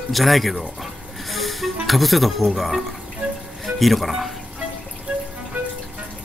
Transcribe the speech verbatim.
じゃないけど、かぶせた方がいいのかな。